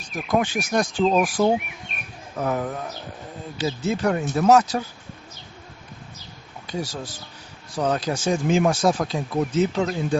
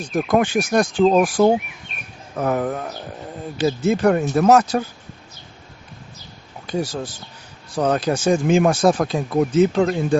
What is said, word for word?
The consciousness to also uh, get deeper in the matter. Okay, so so like I said, me myself, I can go deeper in the